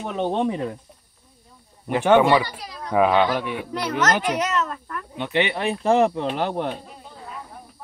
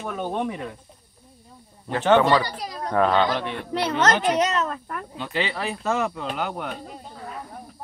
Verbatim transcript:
Lo vos, mire. Ya está muerto. Ajá. Para que, no, que, ahí estaba, pero el agua